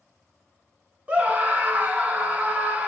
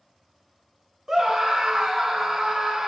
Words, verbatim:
(no speech)